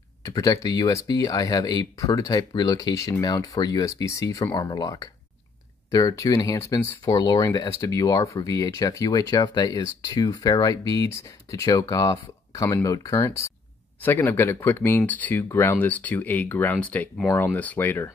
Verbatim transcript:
To protect the U S B, I have a prototype relocation mount for U S B C from Armorlock. There are two enhancements for lowering the S W R for V H F U H F. That is two ferrite beads to choke off common mode currents. Second, I've got a quick means to ground this to a ground state. More on this later.